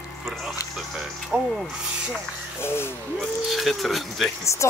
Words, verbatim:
Prachtig, hè? Oh, zeg. Oh, wat een schitterend ding.